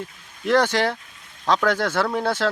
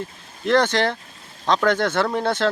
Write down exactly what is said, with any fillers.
એ છે આપણે જે જમીન હશે